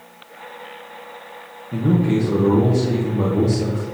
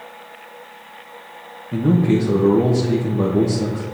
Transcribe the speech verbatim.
In no case were the roles taken by both sexes.